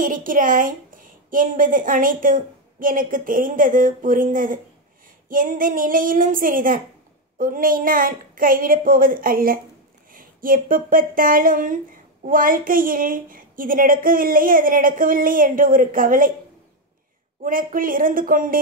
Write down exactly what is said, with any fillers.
இருக்கிறாய் என்பது அனைத்து எனக்கு தெரிந்தது, புரிந்தது. எந்த நிலையிலும் சரிதான், உன்னை நான் கைவிடப் போவது அல்ல. எப்போ பார்த்தாலும் வாழ்க்கையில் இது நடக்கவில்லை அது நடக்கவில்லை என்ற ஒரு கவலை உனக்குள் இருந்து கொண்டே